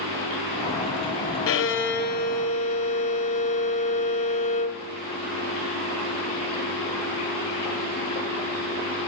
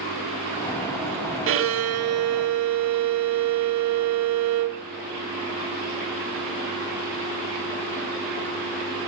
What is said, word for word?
(no speech)